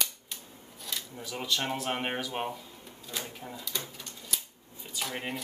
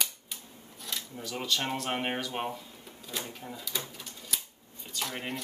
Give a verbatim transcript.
And there's little channels on there as well. That really kind of fits right in.